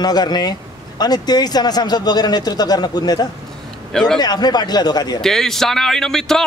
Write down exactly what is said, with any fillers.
नगर्ने अनि तेइस जना सांसद बोकेर नेतृत्व गर्न कुद्ने त आफ्नै पार्टीलाई धोका दिएर तेइस जना होइन मित्र।